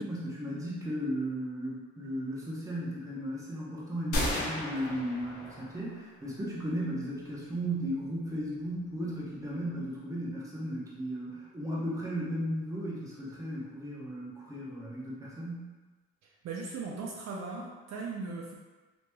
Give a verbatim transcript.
Parce que tu m'as dit que le, le- le- le social était quand même assez important et nécessaire dans, dans la course à pied. Est-ce que tu connais bah, des applications ou des groupes Facebook ou autres qui permettent bah, de trouver des personnes qui euh, ont à peu près le même niveau et qui souhaiteraient courir, euh, courir avec d'autres personnes? Bah justement, dans Strava, tu as une,